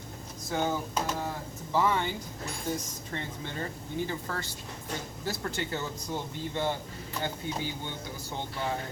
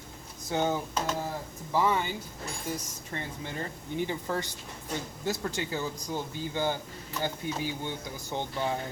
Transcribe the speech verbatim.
So uh, to bind with this transmitter, you need to first, for this particular, with this little Viva F P V Whoop that was sold by